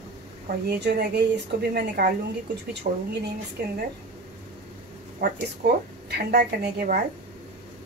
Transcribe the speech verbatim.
और ये जो रह गई इसको भी मैं निकाल लूँगी, कुछ भी छोड़ूंगी नहीं मैं इसके अंदर। और इसको ठंडा करने के बाद